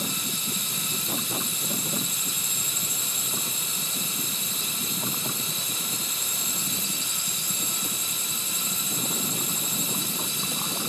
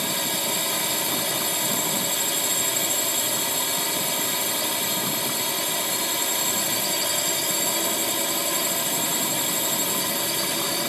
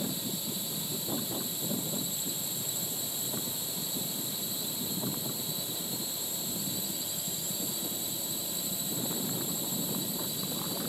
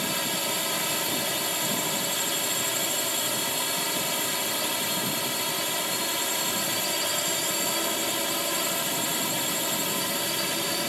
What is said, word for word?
(no speech)